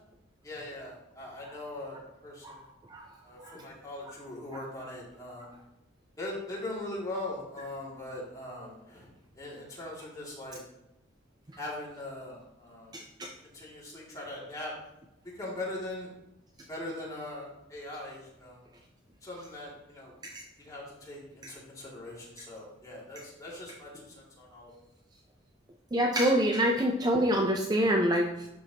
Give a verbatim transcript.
Yeah, yeah. I, I know a person uh, from my college who, who worked on it. Um, they're they're doing really well. Um, but um, in, in terms of just like having to um, continuously try to adapt, become better than better than uh, A I. You know, something that you know you have to take into consideration. So yeah, that's that's just my two cents on all of it. Yeah, totally. And I can totally understand. Like,